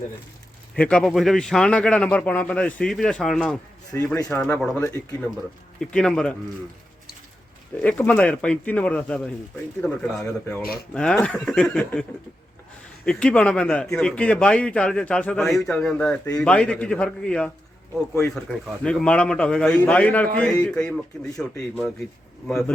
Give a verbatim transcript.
ਇੱਕ ਆਪਾਂ ਪੁੱਛਦੇ ਵੀ ਛਾਣਨਾ ਕਿਹੜਾ ਨੰਬਰ ਪਾਉਣਾ ਪੈਂਦਾ, ਸੀਪ ਜਾਂ ਛਾਣਨਾ? ਸੀਪ ਨਹੀਂ, ਛਾਣਨਾ ਪਾਉਣਾ ਪੈਂਦਾ ਇੱਕੀ ਨੰਬਰ। ਇੱਕੀ ਨੰਬਰ। ਹੂੰ। ਤੇ ਇੱਕ ਬੰਦਾ ਯਾਰ ਪੈਂਤੀ ਨੰਬਰ ਦੱਸਦਾ ਪਿਆ ਸੀ। ਪੈਂਤੀ ਨੰਬਰ ਕਢਾ ਗਿਆ ਤਾਂ ਪਿਓ ਵਾਲਾ ਹੈ। ਇੱਕੀ ਪਾਉਣਾ ਪੈਂਦਾ। ਇੱਕੀ ਜੇ ਬਾਈ ਵੀ ਚੱਲ ਚੱਲ ਸਕਦਾ, ਬਾਈ ਵੀ ਚੱਲ ਜਾਂਦਾ। ਬਾਈ ਤੇ ਇੱਕੀ ਚ ਫਰਕ ਕੀ ਆ? ਉਹ ਕੋਈ ਫਰਕ ਨਹੀਂ ਖਾਸ, ਨਹੀਂ ਮਾੜਾ ਮੋਟਾ ਹੋਵੇਗਾ। ਬਾਈ ਨਾਲ ਕੀ ਕਈ ਮੱਕੀ ਦੀ ਛੋਟੀ